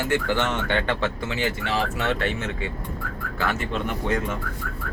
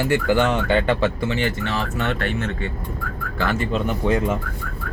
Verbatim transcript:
வந்து இப்போ தான் கரெக்டாக பத்து மணி ஆச்சுன்னா ஆஃப் அன் ஹவர் டைம் இருக்குது. காந்திபுரம் தான் போயிடலாம்.